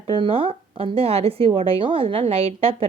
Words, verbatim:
மட்டும்தான் வந்து அரிசி உடையும். அதனால் லைட்டாக